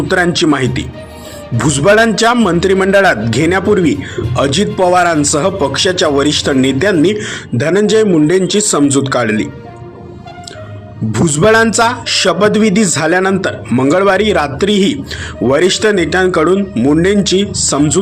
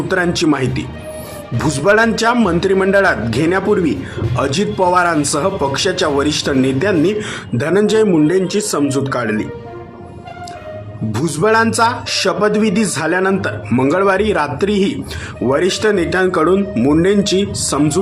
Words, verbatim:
सूत्रांची माहिती. भुजबळांच्या मंत्रिमंडळात घेण्यापूर्वी अजित पवारांसह पक्षाच्या वरिष्ठ नेत्यांनी धनंजय मुंडेंची समजूत काढली. भुजबळांचा शपथविधी झाल्यानंतर मंगळवारी रात्रीही वरिष्ठ नेत्यांकडून मुंडेंची समजूत